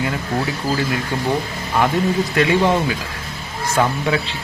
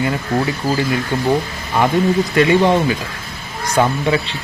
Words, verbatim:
ഇങ്ങനെ കൂടിക്കൂടി നിൽക്കുമ്പോൾ അതിനൊരു തെളിവാകും ഇത്. സംരക്ഷി